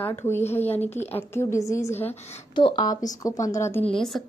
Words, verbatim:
start हुई है यानी कि एक्यूट डिजीज़ है तो आप इसको पंद्रह दिन ले सकते